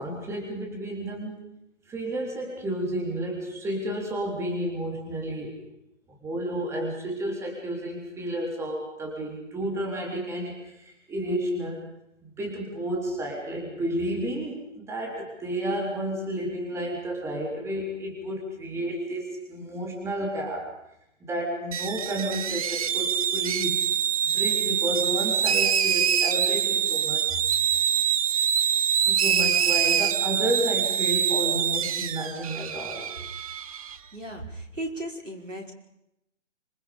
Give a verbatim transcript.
conflict between them, failures accusing like switchers of being emotionally hollow and switchers accusing failures of the being too dramatic and irrational, with both sides like believing that they are once living life the right way. It would create this emotional gap that no conversation could fully bridge because one side feels everything too much too much while the other side feels almost nothing at all. Yeah, he just imagines